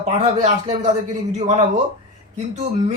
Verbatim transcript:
পাঠাবে, আসলে আমি তাদেরকে নিয়ে ভিডিও বানাবো। কিন্তু